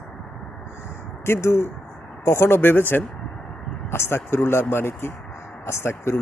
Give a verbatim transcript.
কিন্তু কখনো ভেবেছেন আস্তাগফিরুল্লাহর মানে কি? আস্তাগফিরুল্লাহ